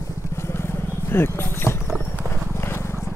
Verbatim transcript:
X